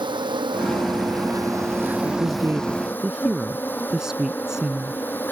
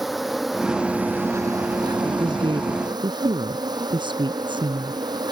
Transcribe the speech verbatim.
It was David to hear the sweet singer.